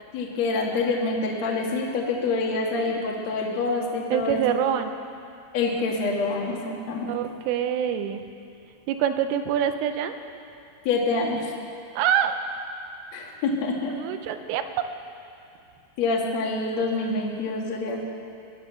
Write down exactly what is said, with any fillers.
Sí, que era anteriormente el cablecito que tú veías ahí por todo el poste. Y todo el que eso. se roban. El que se roban, exactamente. Ok. ¿Y cuánto tiempo duraste allá? Siete años. ¡Ah! Mucho tiempo. Sí, hasta el dos mil veintidós.